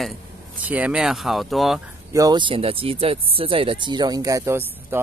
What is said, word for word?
前面好多悠闲的鸡，这吃这里的鸡肉应该都都。